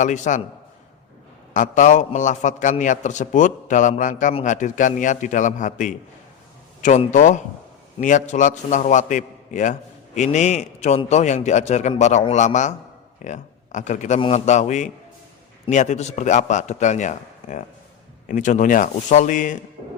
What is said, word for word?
lisan atau melafadzkan niat tersebut dalam rangka menghadirkan niat di dalam hati. Contoh niat sholat sunnah rawatib, ya. Ini contoh yang diajarkan para ulama, ya, agar kita mengetahui niat itu seperti apa detailnya, ya. Ini contohnya, usolli